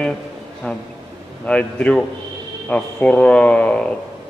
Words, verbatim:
I drew uh, for uh,